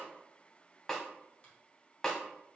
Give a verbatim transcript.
(no speech)